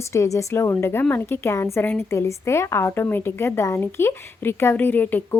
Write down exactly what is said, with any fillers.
స్టేజెస్లో ఉండగా మనకి క్యాన్సర్ అని తెలిస్తే ఆటోమేటిక్గా దానికి రికవరీ రేట్ ఎక్కువ